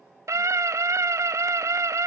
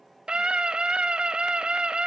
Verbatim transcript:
(no speech)